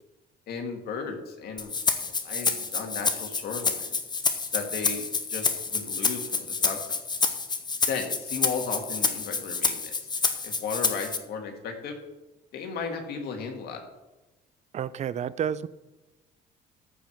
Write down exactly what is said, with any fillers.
in birds in I on natural shorelines that they just would lose from the sunset. Then, seawalls often need regular maintenance. If water rises more than expected, they might not be able to handle that. Okay, that does